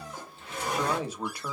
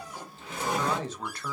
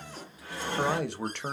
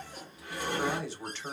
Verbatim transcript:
Her eyes were turned.